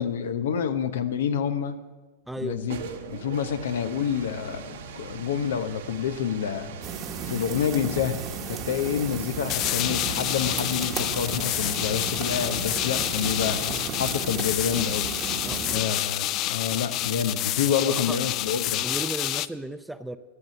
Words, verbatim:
الجمله يبقوا مكملين هم ايوه مزيكا. المفروض مثلا كان هيقول آه، جمله ولا كوبليه في ال- في الاغنيه بينتهي، فتلاقي ايه المزيكا كملت لحد لما حد يجي يفكر في الجواز كده، بس لا كان بيبقى حاطط الجدران قوي. اه اه لا جامد. في برضه كان بيعمل في الاوبرا. كبير من الناس اللي نفسي احضر